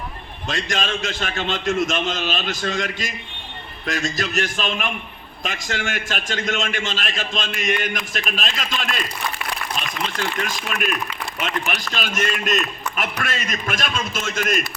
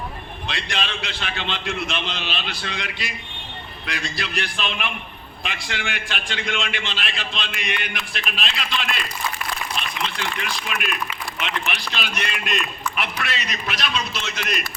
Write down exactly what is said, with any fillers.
వైద్య ఆరోగ్య శాఖ మంత్రులు దామోదర రాజనరసింహ గారికి విజ్ఞప్తి చేస్తా ఉన్నాం. తక్షణమే చర్చని పిలవండి, మా నాయకత్వాన్ని, ఏఎన్ఎం సెకండ్ నాయకత్వాన్ని, ఆ సమస్యను తెలుసుకోండి, వాటిని పరిష్కారం చేయండి. అప్పుడే ఇది ప్రజాప్రభుత్వం అవుతుంది.